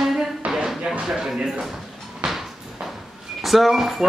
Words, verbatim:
Yeah, yeah, check it in. So,